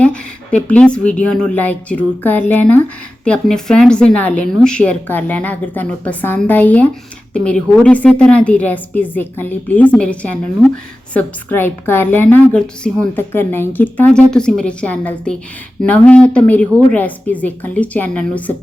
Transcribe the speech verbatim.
ਤੇ please video ਨੂੰ like ਜ਼ਰੂਰ ਕਰ ਲੈਣਾ ਤੇ ਆਪਣੇ ਫਰੈਂਡਸ ਦੇ ਨਾਲ ਇਹਨੂੰ ਸ਼ੇਅਰ ਕਰ ਲੈਣਾ ਅਗਰ ਤੁਹਾਨੂੰ ਪਸੰਦ ਆਈ ਹੈ। ਤੇ ਮੇਰੀ ਹੋਰ ਇਸੇ ਤਰ੍ਹਾਂ ਦੀ ਰੈਸਪੀਜ਼ ਦੇਖਣ ਲਈ ਪਲੀਜ਼ ਮੇਰੇ ਚੈਨਲ ਨੂੰ ਸਬਸਕ੍ਰਾਈਬ ਕਰ ਲੈਣਾ ਅਗਰ ਤੁਸੀਂ ਹੁਣ ਤੱਕ ਨਹੀਂ ਕੀਤਾ ਜਾਂ ਤੁਸੀਂ ਮੇਰੇ ਚੈਨਲ ਤੇ ਨਵੇਂ ਹੋ ਤਾਂ ਮੇਰੀ ਹੋਰ ਰੈਸਪੀਜ਼ ਦੇਖਣ ਲਈ ਚੈਨਲ ਨੂੰ